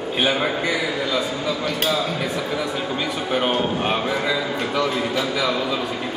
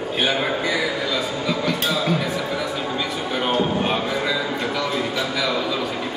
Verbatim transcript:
El arranque de la segunda vuelta es apenas el comienzo, pero haber enfrentado visitante a dos de los equipos